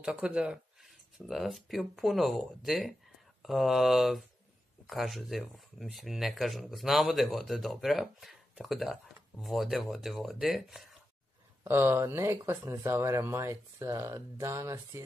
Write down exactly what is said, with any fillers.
Tako da sam danas pio puno vode. Uh, kažu da je, mislim ne kažu, nego znamo da je voda dobra. Tako da vode, vode, vode. Uh, nek vas ne zavara majica. Danas je